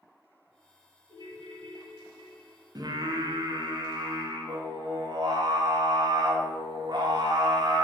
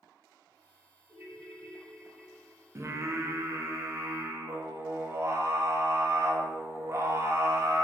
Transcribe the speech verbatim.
(no speech)